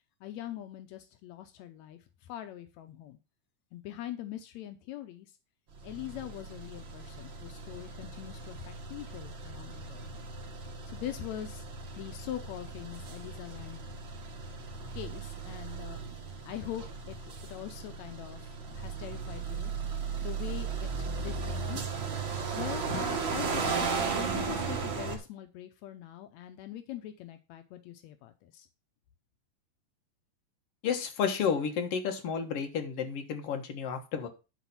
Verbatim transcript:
A young woman just lost her life far away from home. And behind the mystery and theories, Eliza was a real person whose story continues to affect people around the world. So this was the so-called famous Eliza Lam case, and uh, I hope it, it also kind of has terrified you the way it did me. Let's take a very small break for now, and then we can reconnect back. What do you say about this? Yes, for sure. We can take a small break and then we can continue afterward.